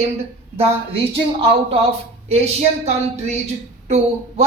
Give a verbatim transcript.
the reaching out of Asian countries to